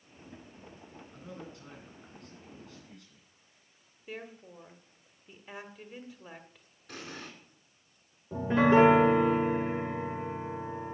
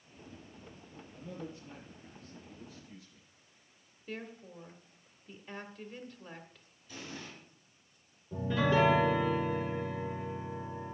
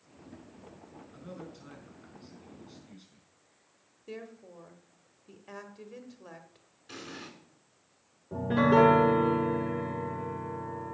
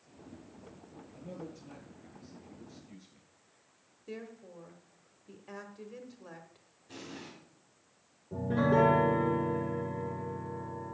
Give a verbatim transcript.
Another time, I said, you'll excuse me. Therefore, the active intellect